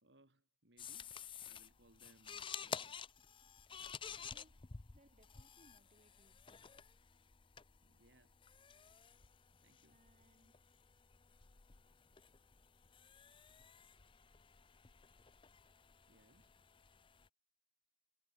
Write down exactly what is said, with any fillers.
Uh, maybe I will call them friends. Yes, they'll definitely motivate you. Yeah, thank you. And Yeah.